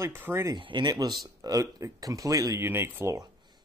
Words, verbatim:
pretty, and it was a completely unique floor.